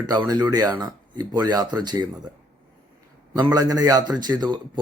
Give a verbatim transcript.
ടൗണിലൂടെയാണ് ഇപ്പോൾ യാത്ര ചെയ്യുന്നത്. നമ്മളങ്ങനെ യാത്ര ചെയ്ത്